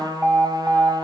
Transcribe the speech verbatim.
(no speech)